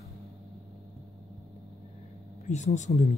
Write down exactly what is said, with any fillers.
Puissance en demi.